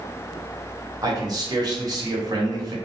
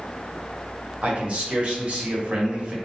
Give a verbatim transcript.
I can scarcely see a friendly face.